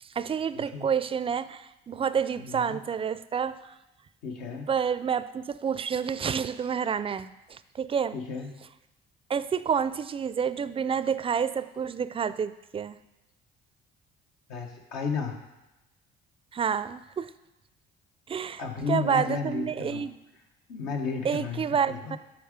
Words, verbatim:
अच्छा, ये trick question है। बहुत अजीब सा हम्म, आंसर है इसका। ठीक है। पर मैं अब तुमसे पूछ रही हूँ क्योंकि मुझे तुम्हें हराना है। ठीक है। ठीक है। ऐसी कौन सी चीज़ है जो बिना दिखाए सब कुछ दिखा देती है? ऐसे आईना। हाँ। अभी क्या मैं बात है, मैं तुमने लेट एक मैं लेट कर रहा एक हूँ ही इस, बार इसको। में